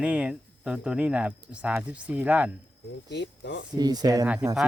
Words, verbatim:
นี่ตัวตัวนี้น่ะสามสิบสี่ล้าน เงินกีบเนาะ สี่แสนห้าสิบพัน